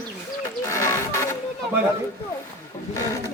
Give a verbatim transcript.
Apa